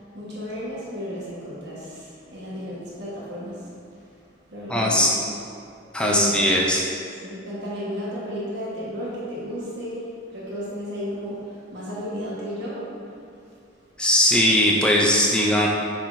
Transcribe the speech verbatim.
Mucho verlas, pero las encontrás en las diferentes plataformas. Pero no sé si, As- Así es. si cuéntame alguna otra película de terror que te guste. Creo que vos tenés ahí como más afinidad que yo. Sí, pues digamos.